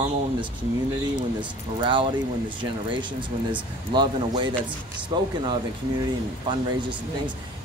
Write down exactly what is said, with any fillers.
when there's community, when there's morality, when there's generations, when there's love in a way that's spoken of in community and fundraisers and things,